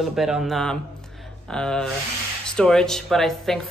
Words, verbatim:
little bit on um, uh, storage, but I think